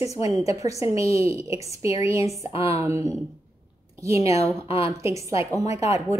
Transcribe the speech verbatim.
is when the person may experience, um, you know, um, things like, oh my God, what